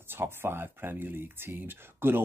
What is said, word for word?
the top five Premier League teams. Good old